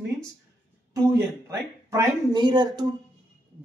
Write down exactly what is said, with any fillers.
means two n, right? Prime nearer to